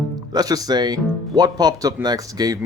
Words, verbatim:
Let's just say, what popped up next gave